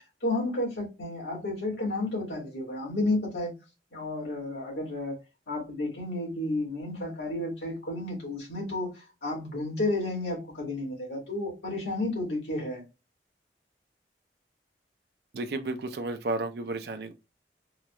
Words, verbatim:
तो हम कर सकते हैं। आप वेबसाइट का नाम तो बता दीजिए, वो नाम भी नहीं पता है और अगर आप देखेंगे कि मेन सरकारी वेबसाइट खोलेंगे तो उसमें तो आप ढूँढते रह जाएँगे, आपको कभी नहीं मिलेगा, तो परेशानी तो देखिए है। देखिए, बिल्कुल समझ पा रहा हूँ कि परेशानी